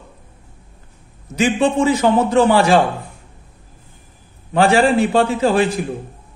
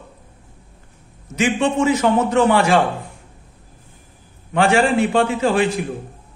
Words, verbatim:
দিব্যপুরী সমুদ্র মাঝার মাজারে নিপাতিত হয়েছিল।